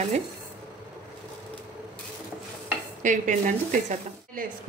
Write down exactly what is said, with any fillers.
వేగిపోయిందంటే తీసేద్దాం.